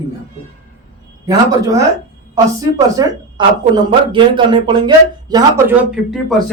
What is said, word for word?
आपको यहाँ पर जो है अस्सी परसेंट आपको नंबर गेन करने पड़ेंगे। यहाँ पर जो है फिफ्टी परसेंट